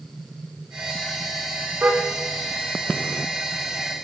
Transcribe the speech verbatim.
(no speech)